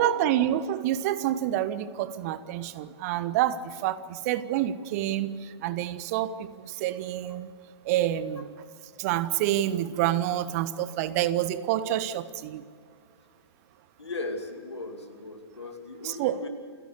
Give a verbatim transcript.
That time you often, you said something that really caught my attention, and that's the fact you said when you came and then you saw people selling um plantain with granite and stuff like that. It was a culture shock to you. Yes, it was. It was because the only way So